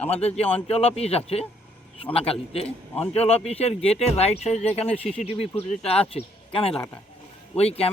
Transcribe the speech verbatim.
আমাদের যে অঞ্চল অফিস আছে সোনাকালীতে, অঞ্চল অফিসের গেটের রাইট সাইড যেখানে সিসিটিভি ফুটেজটা আছে ক্যামেরাটা, ওই ক্যামেরা